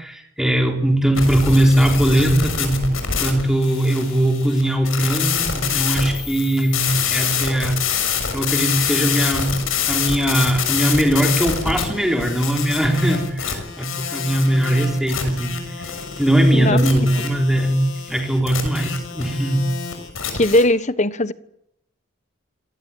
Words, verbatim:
É, eu- tanto para começar a polenta, tanto, quanto eu vou cozinhar o frango. Então acho que essa é, a- eu acredito que seja a minha, a minha, a minha melhor, que eu faço melhor, não a minha, acho que a minha melhor receita, assim. Não é minha, da Nossa, minha que, avó, mas é a que eu gosto mais. que delícia, tem que fazer